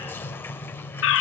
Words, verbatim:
(no speech)